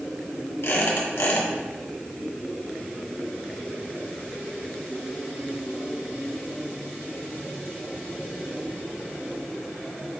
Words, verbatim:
(no speech)